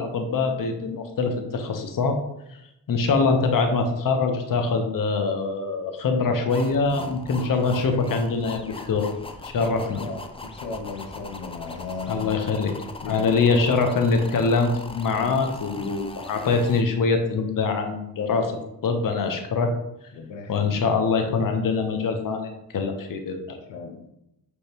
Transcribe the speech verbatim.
أطباء بمختلف التخصصات. إن شاء الله أنت بعد ما تتخرج وتاخذ خبرة شوية ممكن إن شاء الله نشوفك عندنا يا دكتور، شرفنا. إن شاء الله إن شاء الله. الله يخليك، أنا لي الشرف إني تكلمت معك وأعطيتني شوية إنباء عن دراسة الطب، أنا أشكرك، وإن شاء الله يكون عندنا مجال ثاني نتكلم فيه بإذن الله.